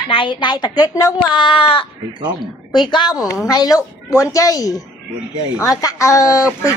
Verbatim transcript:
Đây đây ta kết nung uh, Pì công Pì công hay lúc buồn chi buồn chi ờ, uh, Pì